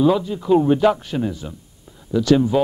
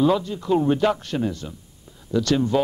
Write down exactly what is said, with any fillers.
logical reductionism that's involved